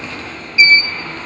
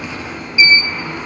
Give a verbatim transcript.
(no speech)